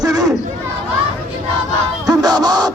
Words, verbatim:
জিন্দাবাদ